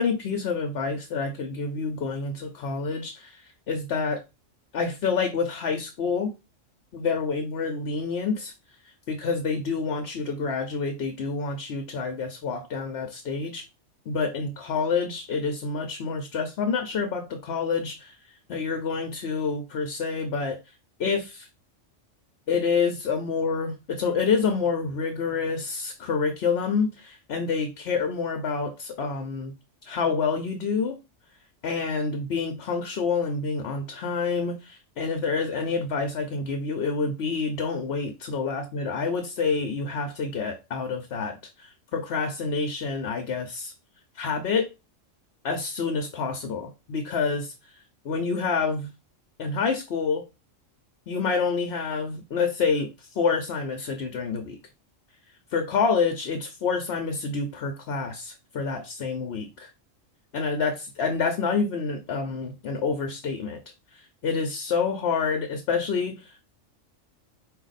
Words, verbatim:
Any piece of advice that I could give you going into college is that I feel like with high school, they're way more lenient because they do want you to graduate. They do want you to, I guess, walk down that stage. But in college, it is much more stressful. I'm not sure about the college that you're going to per se, but if it is a more it's a it is a more rigorous curriculum, and they care more about um, how well you do and being punctual and being on time. And if there is any advice I can give you, it would be don't wait to the last minute. I would say you have to get out of that procrastination, I guess, habit as soon as possible. Because when you have in high school, you might only have, let's say, four assignments to do during the week. For college, it's four assignments to do per class for that same week. And uh, that's and that's not even um, an overstatement. It is so hard, especially